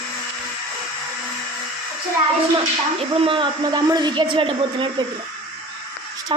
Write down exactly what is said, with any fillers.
ఇప్పుడు మా మా తమ్ముడు వికెట్స్ పెట్టబోతున్నాడు. పెట్టు.